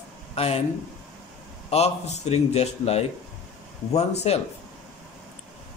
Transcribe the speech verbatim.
an offspring just like oneself.